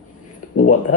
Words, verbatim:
What the